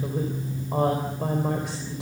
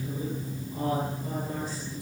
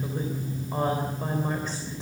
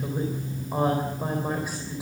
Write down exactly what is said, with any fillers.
or by Marx